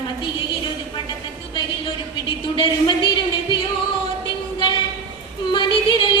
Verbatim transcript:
മതിയൊരു പടത്തക്ക് ബഹിലൊരു പിടി തുടരും മതിരു നബിയോ തിങ്കൾ മനിതിരൽ